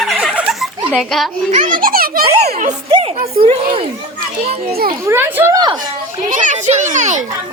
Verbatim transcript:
দেখা পুরান সড়ক